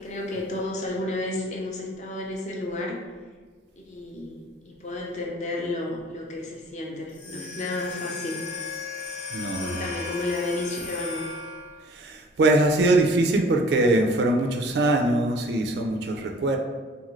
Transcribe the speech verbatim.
Creo que todos alguna vez hemos estado en ese lugar y, y puedo entender lo, lo que se siente. No es nada fácil. No, Contame cómo la venís llevando. Pues ha sido difícil porque fueron muchos años y son muchos recuerdos.